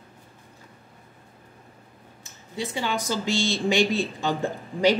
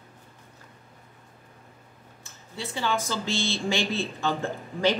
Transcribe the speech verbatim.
This can also be maybe a, maybe